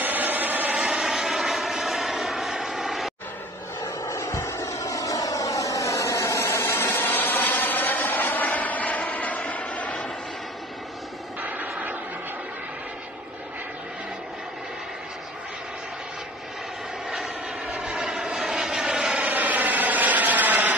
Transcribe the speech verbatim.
(no speech)